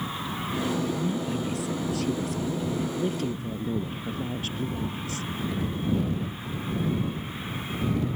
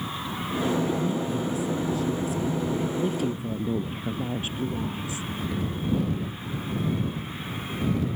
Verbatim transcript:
Maybe said she was up, lifting for a moment her large blue eyes.